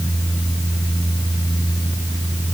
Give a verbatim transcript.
(no speech)